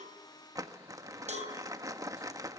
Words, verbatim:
(no speech)